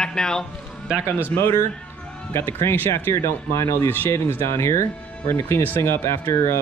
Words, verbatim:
Back now, back on this motor. Got the crankshaft here. Don't mind all these shavings down here. We're gonna clean this thing up after uh,